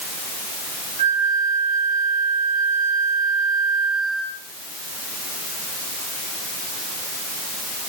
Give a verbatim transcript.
(no speech)